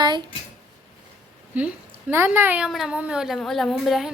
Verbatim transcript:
હમ ના ના એ હમણાં મમ્મી ઓલા ઓલા મમરા હે